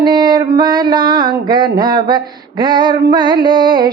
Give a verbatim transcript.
ನಿರ್ಮಲಾಂಗನವ ಘರ್ಮಲೇಶ